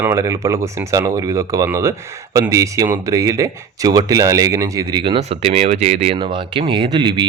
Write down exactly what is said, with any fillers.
വളരെ എളുപ്പമുള്ള ക്വസ്റ്റ്യൻസ് ആണ് ഒരുവിധമൊക്കെ വന്നത്. അപ്പം ദേശീയ മുദ്രയിലെ ചുവട്ടിൽ ആലേഖനം ചെയ്തിരിക്കുന്ന സത്യമേവ ജയതേ എന്ന വാക്യം ഏത് ലിപി